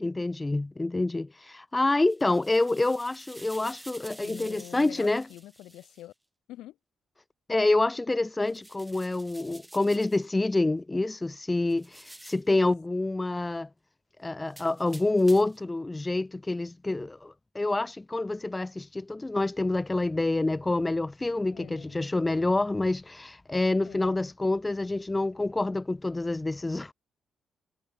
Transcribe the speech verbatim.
Entendi, entendi. Ah, então, eu eu acho eu acho, eh, O interessante, melhor né. filme poderia ser o uhum. É, eu acho interessante como é o o como eles decidem isso, se se tem alguma a a a algum outro jeito que eles que eu acho que quando você vai assistir, todos nós temos aquela ideia, né, qual é o melhor filme, o que que a É, gente achou melhor, mas, eh, no final das contas, a gente não concorda com todas as decisões.